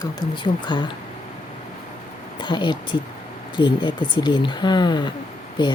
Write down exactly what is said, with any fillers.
เอาท่านผู้ชมค่ะถ้าแอดจิตเหรียญแอดกระสิเหรียญห้า